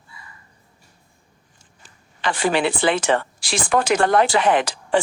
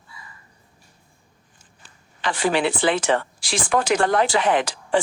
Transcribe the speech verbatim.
A few minutes later, she spotted a light ahead.